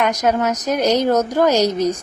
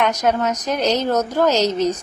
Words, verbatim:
আষাঢ় মাসের এই রৌদ্র এই বৃষ্টি।